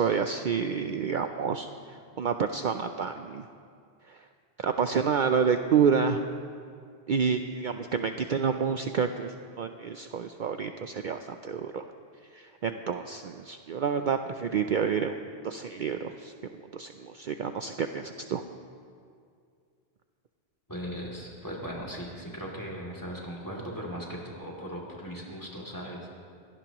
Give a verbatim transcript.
soy así, digamos, una persona tan apasionada de la lectura y digamos que me quiten la música, que es uno de mis hobbies favoritos, sería bastante duro. Entonces, yo la verdad preferiría vivir en un mundo sin libros que un mundo sin música. No sé qué piensas tú. Pues, pues bueno, sí, sí creo que en esta vez concuerdo, pero más que todo por, por mis gustos, ¿sabes?